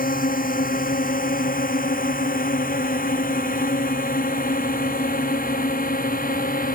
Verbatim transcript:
(no speech)